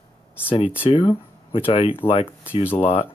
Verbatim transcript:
Cine two, which I like to use a lot.